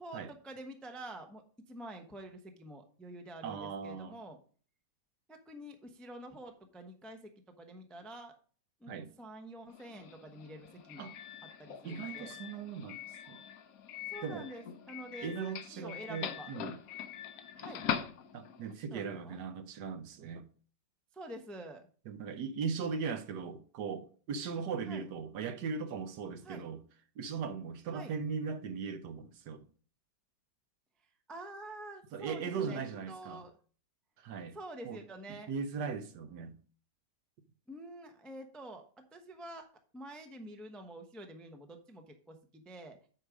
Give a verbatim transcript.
フォーとはい。かで見たら、もういちまん円超える席も余裕であるんですけれどあも、逆に後ろの方とかにかい席とかで見たら、うあ、はん、い。さん、よんせんえんとかで見れる席もあ、あったりす意外とるので、そんなもんなんですね。そうでも、なんです。なので、映画が違っ席を選べて、うば、ん。はい、あ、ね、席選ぶのでどうぞ。なんか違うんですね。そうです。でもなんかい印象的なんですけど、こう、後ろの方で見はい、ると、まあ、野球とかもそうですけはい、ど、後ろの方でもう人がはい。天秤になって見えると思うんですよ。ああ、そう、え、映そうですね。えっ像じゃないじゃないですか。と、はい。そうですもう、よね。見えづらいですよね。うん、えっと、私は前で見るのも後ろで見るのもどっちも結構好きで、